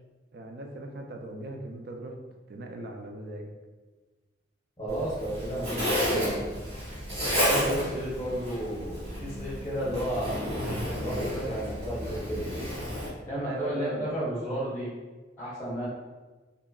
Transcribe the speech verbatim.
يعني الناس هناك حتى هتوجهك ان انت تروح تنقل على مزاجك. خلاص لو كده في برضه في سرير كده اللي هو يعني موضوع اللي هي بتدفع بزرار دي احسن منها.